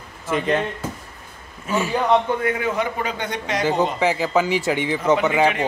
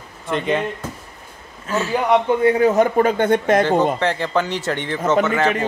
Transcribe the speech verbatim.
ठीक है। और भैया आपको देख रहे हो हर प्रोडक्ट ऐसे पैक होगा, पैक है, पन्नी चढ़ी हुई प्रॉपर रैप।